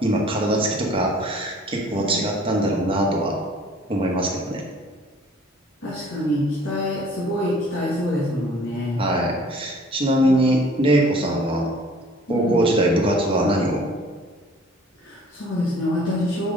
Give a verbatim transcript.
今体つきとか結構違ったんだろうなとは思いますけどね。確かに期待、すごい期待そうですもんね。はい。ちなみに、玲子さんは高校時代部活は何を？そうですね。私、小